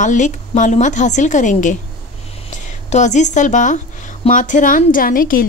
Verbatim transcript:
लिख मालूमात हासिल करेंगे। तो अजीज़ तलबा, माथेरान जाने के